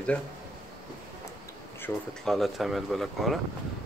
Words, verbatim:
نشوف اطلالتها من البلكونة